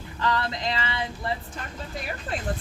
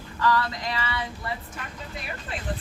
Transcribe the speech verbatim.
Um, and let's talk about the airplane. Let's